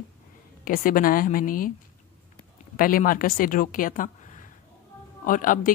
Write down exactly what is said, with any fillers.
कैसे बनाया है मैंने, ये पहले मार्कर से ड्रॉ किया था और अब